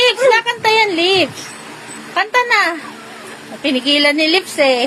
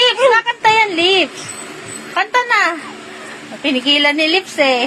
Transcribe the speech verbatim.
Lips, nakanta yan, Lips. Kanta na. Pinigilan ni Lips eh.